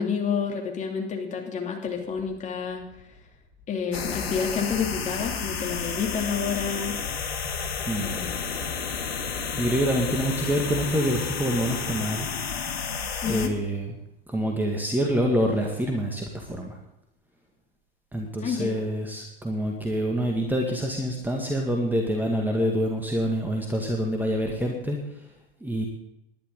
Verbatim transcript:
amigos, repetidamente evitar llamadas telefónicas, eh, actividades que antes disfrutaba, como que las evitan ahora. Mm. Yo creo que también tiene mucho que ver con esto de que, por ejemplo, cuando uno está mal, mm. eh, como que decirlo lo reafirma de cierta forma. Entonces, como que uno evita quizás instancias donde te van a hablar de tus emociones o instancias donde vaya a haber gente y